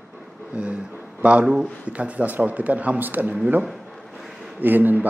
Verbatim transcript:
ባሉ የካቲት አስራ ሁለት ቀን ሐሙስ ቀን ነው የሚውለው ይሄንን